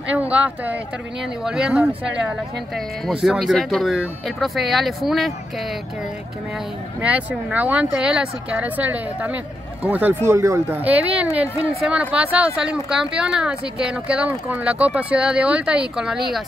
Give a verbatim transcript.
Es un gasto estar viniendo y volviendo. Ajá. A agradecerle a la gente. ¿Cómo se llama el director de...? El profe Ale Funes, que, que, que me, me hace un aguante él, así que agradecerle también. ¿Cómo está el fútbol de Olta? Eh, bien, el fin de semana pasado salimos campeonas, así que nos quedamos con la Copa Ciudad de Olta y con la Liga.